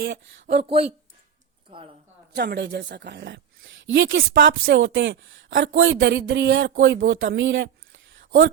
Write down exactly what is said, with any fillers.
है और कोई चमड़े जैसा काला है। ये किस पाप से होते हैं? और कोई दरिद्री है और कोई बहुत अमीर है।